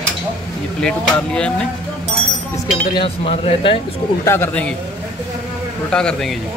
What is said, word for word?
ये प्लेट उतार लिया है हमने। इसके अंदर यहाँ सामान रहता है, इसको उल्टा कर देंगे, उल्टा कर देंगे जी।